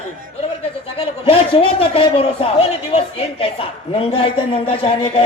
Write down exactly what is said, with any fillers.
बरोबर त्याचं जगायला कोण? या जीवाचा काय भरोसा? कोण दिवस येईन कैसा? नंगा इथं नंगा शहाणे काय